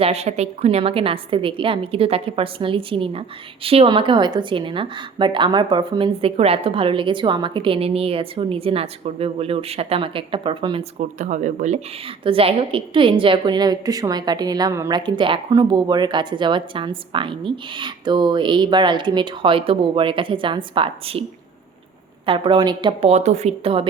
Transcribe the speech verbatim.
যার সাথে এক্ষুনি আমাকে নাচতে দেখলে, আমি কিন্তু তাকে পার্সোনালি চিনি না, সেও আমাকে হয়তো চেনে না, বাট আমার পারফরমেন্স দেখে ওর এত ভালো লেগেছে, ও আমাকে টেনে নিয়ে গেছে, ও নিজে নাচ করবে বলে, ওর সাথে আমাকে একটা পারফরমেন্স করতে হবে বলে। তো যাই হোক, একটু এনজয় করে নিলাম, একটু সময় কাটিয়ে নিলাম। আমরা কিন্তু এখনও বউ বরের কাছে যাওয়ার চান্স পাইনি, তো এইবার আলটিমেট হয়তো বউ বরের কাছে চান্স পাচ্ছি। তারপরে অনেকটা পথও ফিরতে হবে,